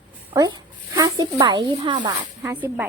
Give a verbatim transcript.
เอ้ยห้าสิบใบยี่สิบห้าบาทห้าสิบใบ